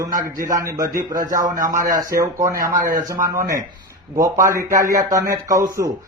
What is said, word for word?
જૂનાગઢ જિલ્લાની બધી પ્રજાઓને, અમારા સેવકોને, અમારા યજમાનોને, ગોપાલ ઇટાલિયા તને જ કહું છું,